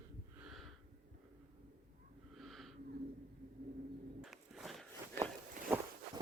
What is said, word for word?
(no speech)